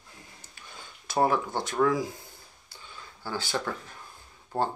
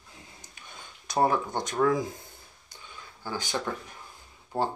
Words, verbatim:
toilet, lots of room, and a separate one